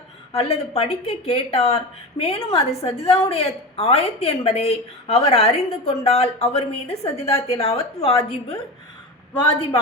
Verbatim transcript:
அல்லது படிக்க கேட்டார். மேலும் அது சஜிதாவுடைய ஆயத் என்பதை அவர் அறிந்து கொண்டால் அவர் மீது சஜிதா திலாவத் வாஜிபு வாஜிபா